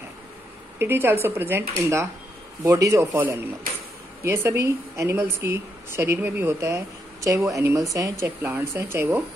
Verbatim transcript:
It is also present in the bodies of all animals. ये सभी animals की शरीर में भी होता है, चाहे वो एनिमल्स हैं, चाहे प्लांट्स हैं, चाहे वो